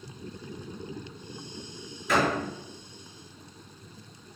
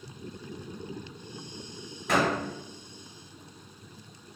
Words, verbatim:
(no speech)